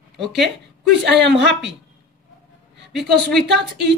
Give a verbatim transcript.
Okay, which I am happy, because without it